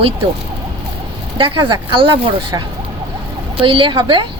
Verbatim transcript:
ওই তো দেখা যাক, আল্লাহ ভরসা, হইলে হবে।